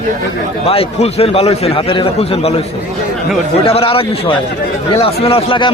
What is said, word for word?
ভাই খুলছেন ভালো হয়েছেন, হাতের এটা খুলছেন ভালো হয়েছে, ওইটা আবার আর এক বিষয়। গ্লাস মেলাস লাগায়